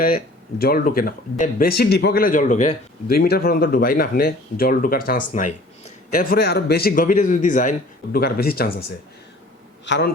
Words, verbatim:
জল ঢুকে না, বেশি ডিপো গেলে জল ঢুকে, দুই মিটার পর্যন্ত ডুবাই না আপনি জল ঢুকার চান্স নাই। এরপরে আরও বেশি গভীরে যদি যান ঢুকার বেশি চান্স আছে, কারণ